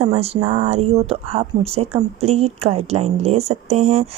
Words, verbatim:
समझ ना आ रही हो तो आप मुझसे कंप्लीट गाइडलाइन ले सकते हैं।